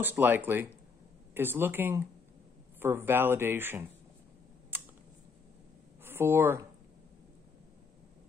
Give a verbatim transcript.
most likely is looking for validation, for